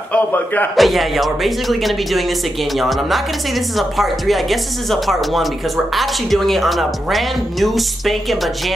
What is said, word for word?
Oh my god. But yeah, y'all, we're basically gonna be doing this again, y'all. And I'm not gonna say this is a part three. I guess this is a part one because we're actually doing it on a brand new spanking pajama